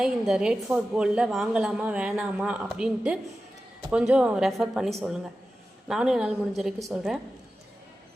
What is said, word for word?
இந்த rate for கோல்டில் வாங்கலாமா வேணாமா அப்படின்ட்டு கொஞ்சம் ரெஃபர் பண்ணி சொல்லுங்கள். நானும் என்னால் முடிஞ்ச வரைக்கும் சொல்கிறேன்.